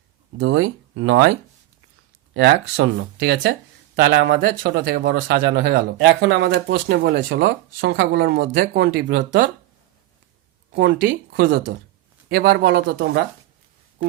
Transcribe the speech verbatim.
দুই নয় এক শূন্য। ঠিক আছে, তাহলে আমাদের ছোট থেকে বড় সাজানো হয়ে গেল। এখন আমাদের প্রশ্নে বলেছিল সংখ্যাগুলোর মধ্যে কোনটি বৃহত্তর কোনটি ক্ষুদ্রতর। এবার বলো তো তোমরা